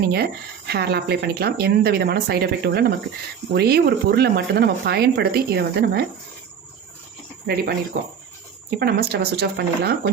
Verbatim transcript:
நீங்கள் ஹேரில் அப்ளை பண்ணிக்கலாம். எந்த விதமான சைடு எஃபெக்டும் இல்லை. நமக்கு ஒரே ஒரு பொருளை மட்டும்தான் நம்ம பயன்படுத்தி இதை வந்து நம்ம ரெடி பண்ணியிருக்கோம். இப்போ நம்ம ஸ்டவ்வை சுவிட்ச் ஆஃப் பண்ணிடலாம்.